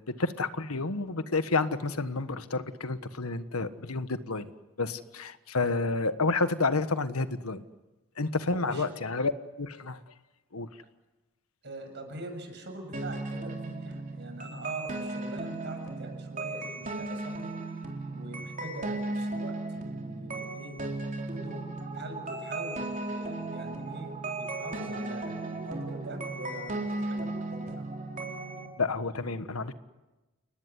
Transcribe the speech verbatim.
بتفتح كل يوم وبتلاقي في عندك مثلا نمبر اوف تارجت كده، انت المفروض ان انت بديهم ديدلاين بس. فاول حاجه تبدا عليها طبعا اديها ديدلاين. انت فاهم مع الوقت يعني. انا بقى قول. آه، طب هي مش الشغل بتاعك كده روتين يعني يعني انا اعرف الشغلانه بتاعتك يعني شويه ايه محتاجه صبر ومحتاجه مش وقت وايه وهدوء. هل بتحاول يعني ايه بتحافظ على القدر ده ولا في حاجه مختلفه؟ لا هو تمام، انا عندي